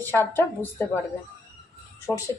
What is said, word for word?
স্বাদটা বুঝতে পারবেন। সর্ষে